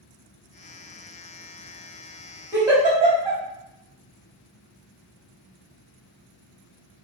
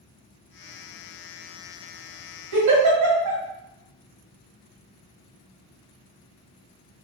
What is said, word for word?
(no speech)